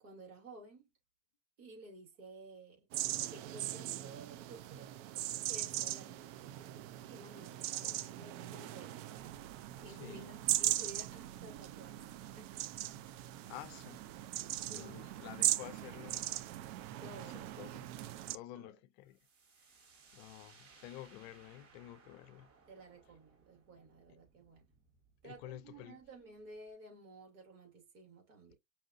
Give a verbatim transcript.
cuando era joven y le dice que ah, sí. La dejó hacerlo todo, todo lo que quería. No, tengo que verla, ¿eh? Tengo que verla. Te la recomiendo, es buena, de verdad que es buena. ¿Y cuál es tu película? También de, de amor, de romanticismo también.